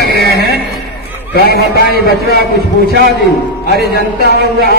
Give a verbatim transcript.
हैं क्या बताएं बचवा कुछ पूछा जी। अरे जनता